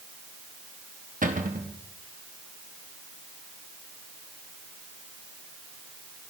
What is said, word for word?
(no speech)